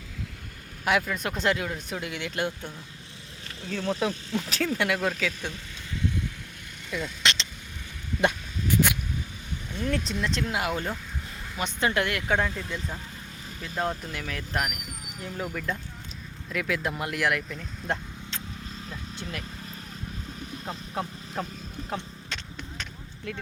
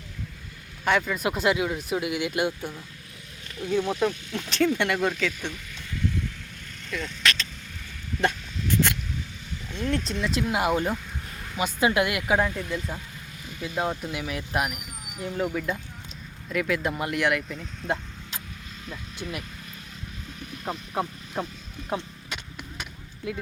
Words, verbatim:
Hi friends, ఒకసారి చూడు చూడు ఇది ఎట్లా వస్తుందో. ఇది మొత్తం కిందనే కొరికెత్తుంది. దా అన్ని చిన్న చిన్న ఆవులు మస్తు ఉంటుంది. ఎక్కడ అంటే ఇది తెలుసా, పెద్ద అవుతుంది ఏమో ఎత్తా అని. ఏంలో బిడ్డ రేపేద్దాం మళ్ళీ ఇవాళ అయిపోయినాయి. దా దా చిన్నవి కమ్ కమ్ కమ్ కమ్